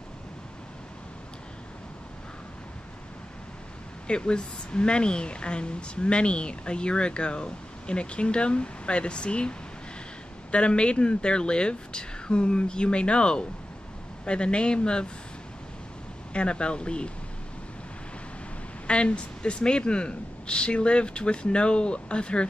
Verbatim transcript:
It was many and many a year ago, in a kingdom by the sea, that a maiden there lived whom you may know by the name of Annabel Lee. And this maiden, she lived with no other